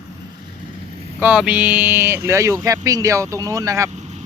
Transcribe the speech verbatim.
ก็มีเหลืออยู่แค่ปิ้งเดียวตรงนู้นนะครับ